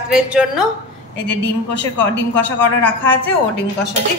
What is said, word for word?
রাত্রের জন্য এই যে ডিম কষে ডিম কষা করে রাখা আছে, ও ডিম কষা দিয়ে